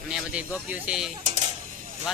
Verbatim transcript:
અને આ બધી ગોપીઓ છે